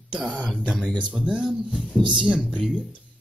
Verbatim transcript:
Так, дамы и господа, всем привет!